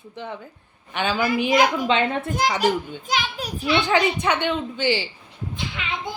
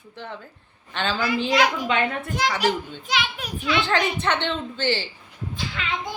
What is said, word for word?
শুতে হবে। আর আমার মেয়ের এখন বায়না আছে ছাদে উঠবে, মশারির ছাদে উঠবে।